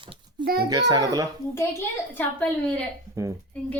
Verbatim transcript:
ఇంకేం సంగతులు? ఇంకేట్లేదు, చెప్పాలి మీరే. ఇంకే